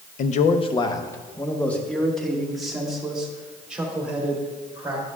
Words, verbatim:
And George laughed, one of those irritating, senseless, chuckle-headed, cracked